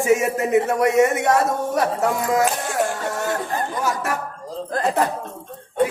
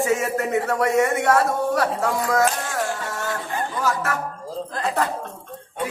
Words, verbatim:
చెయ్యతే నిద్రపోయేది కాదు అత్తమ్మ. ఓ అత్త